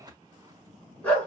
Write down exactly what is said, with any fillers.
(no speech)